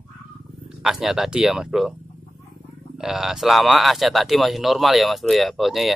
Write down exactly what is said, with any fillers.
asnya tadi ya Mas Bro. Nah, selama asnya tadi masih normal ya Mas Bro ya, bautnya ya.